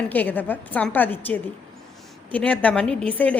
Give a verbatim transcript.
దానికే కదా సంపాదించేది. తినేద్దామని డిసైడ్